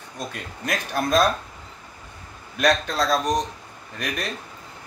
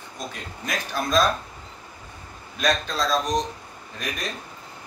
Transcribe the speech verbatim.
ওকে, next আমরা ব্ল্যাকটা লাগাবো রেডে।